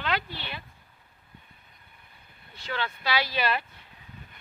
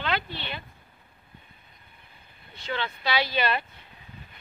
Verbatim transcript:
Молодец. Еще раз стоять.